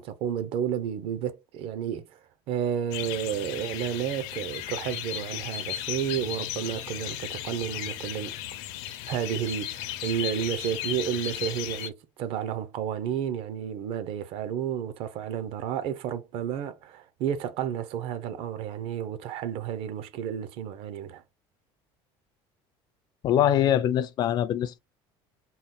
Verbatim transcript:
تقوم الدولة ب- ببث يعني آه، إعلانات تحذر عن هذا الشيء، وربما كذلك تقنن مثلا هذه ال- ال- المشاهير المشاهير يعني تضع لهم قوانين يعني ماذا يفعلون وترفع عليهم ضرائب، فربما يتقلص هذا الأمر يعني وتحل هذه المشكلة التي نعاني منها. والله هي بالنسبة أنا بالنسبة